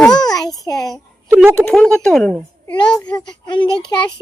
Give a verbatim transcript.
ও আছে তো লোককে ফোন করতে পারো না লোক আমাদের ক্লাস